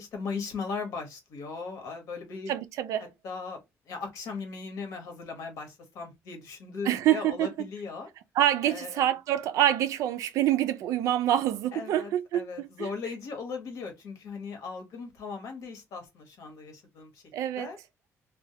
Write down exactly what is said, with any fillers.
İşte, mayışmalar başlıyor. Aaa, böyle bir Tabii, tabii. hatta ya, akşam yemeğini mi hazırlamaya başlasam diye düşündüğüm bile olabiliyor. A, geç Eee saat dört A, geç olmuş, benim gidip uyumam lazım. Evet, evet, zorlayıcı olabiliyor çünkü, hani, algım tamamen değişti aslında şu anda yaşadığım şehirde. Evet.